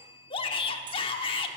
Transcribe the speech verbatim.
What are you doing?